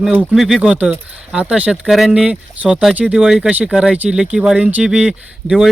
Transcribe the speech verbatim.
हुकमी पीक होतं. आता शेतकऱ्यांनी स्वतःची दिवाळी कशी करायची, लेकीबाळींची बी दिवाळी